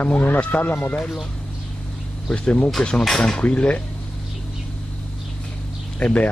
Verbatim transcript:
Siamo in una stalla modello, queste mucche sono tranquille e beate.